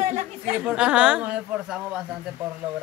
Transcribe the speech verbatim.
Sí, porque Ajá. todos nos esforzamos bastante por lograr.